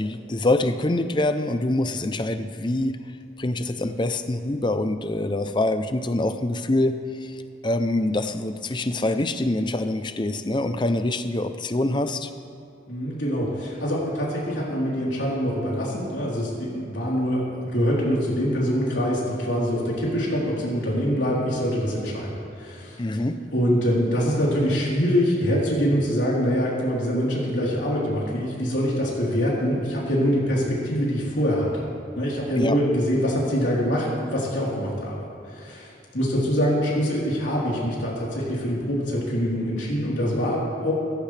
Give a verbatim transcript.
Die sollte gekündigt werden und du musstest entscheiden, wie bringe ich das jetzt am besten rüber. Und äh, das war ja bestimmt so auch ein Gefühl, ähm, dass du zwischen zwei richtigen Entscheidungen stehst, ne? Und keine richtige Option hast. Mhm, genau. Also tatsächlich hat man mir die Entscheidung noch überlassen. Ne? Also es war nur, gehörte nur zu dem Personenkreis, die quasi auf der Kippe stand, ob sie im Unternehmen bleiben. Ich sollte das entscheiden. Mhm. Und äh, das ist natürlich schwierig, herzugehen und zu sagen, naja, guck mal, dieser Mensch hat die gleiche Arbeit gemacht wie ich, wie soll ich das bewerten? Ich habe ja nur die Perspektive, die ich vorher hatte. Ne? Ich habe ja, ja nur gesehen, was hat sie da gemacht und was ich auch gemacht habe. Ich muss dazu sagen, schlussendlich habe ich mich da tatsächlich für die Probezeitkündigung entschieden und das war